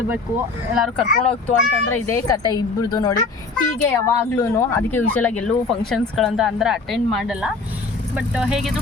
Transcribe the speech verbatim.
ಬೇಕು ಎಲ್ಲರೂ ಕರ್ಕೊಂಡು ಹೋಗ್ತು ಅಂತಂದರೆ ಇದೇ ಕತೆ ಇಬ್ಬರದು ನೋಡಿ. ಹೀಗೆ ಯಾವಾಗ್ಲೂ ಅದಕ್ಕೆ ಯೂಶಲಾಗಿ ಎಲ್ಲೂ ಫಂಕ್ಷನ್ಸ್ಗಳಂತ ಅಂದರೆ ಅಟೆಂಡ್ ಮಾಡಲ್ಲ. ಬಟ್ ಹೇಗಿದ್ರು